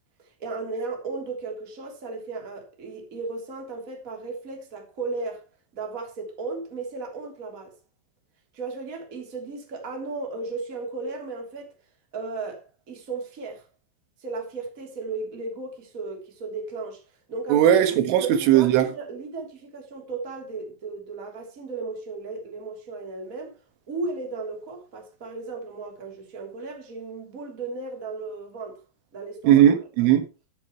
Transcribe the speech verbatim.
Et en ayant honte de quelque chose, ça les fait, euh, ils, ils ressentent en fait par réflexe la colère d'avoir cette honte, mais c'est la honte la base. Tu vois, je veux dire, ils se disent que, ah non, je suis en colère, mais en fait, euh, ils sont fiers. C'est la fierté, c'est l'ego qui se, qui se déclenche. Donc, en Ouais, fait, je comprends ce que tu veux dire. l'identification totale de, de, de la racine de l'émotion, l'émotion en elle-même, où elle est dans le corps, parce que par exemple, moi, quand je suis en colère, j'ai une boule de nerfs dans le ventre, dans l'estomac. Mhm, mhm.